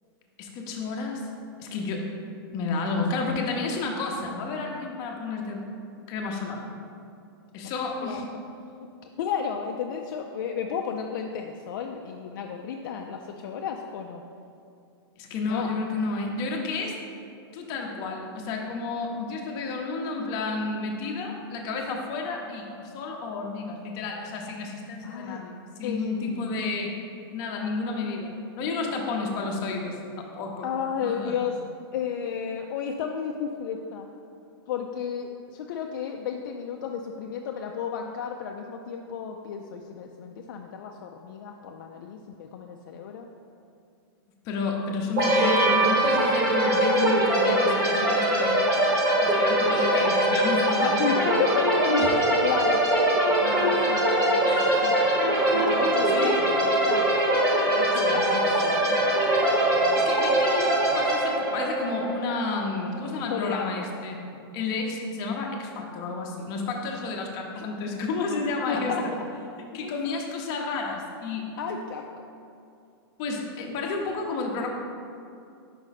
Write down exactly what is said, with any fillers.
Es que ocho horas, es que yo me da algo. Claro, porque también es una cosa. Va a haber alguien para ponerte crema solar. Eso. Claro, ¿entendés? Yo me, me puedo poner lentes de sol y una gorrita las ocho horas o no. Es que no, yo creo que no, ¿eh? Yo creo que es tú tal cual. O sea, como Dios te ha traído al mundo en plan metida, la cabeza afuera y sol o hormigas, literal. O sea, sin asistencia de nadie. Sin ningún tipo de. Nada, ninguna medida. No hay unos tapones para los oídos, tampoco. Ay, Dios. Eh, hoy está muy difícil esta. Porque yo creo que veinte minutos de sufrimiento me la puedo bancar, pero al mismo tiempo pienso, y si me, si me empiezan a meter las hormigas por la nariz y me comen el cerebro. Pero, pero es un el ex, se llamaba X Factor o algo así. No es Factor, es lo de los cantantes. ¿Cómo se llama eso? Que comías cosas raras y... ¡Ay, qué! Pues eh, parece un poco como de programa